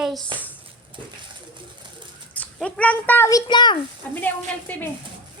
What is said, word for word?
Guys. Wait lang ta, wait lang. Kami na yung milk tea, be.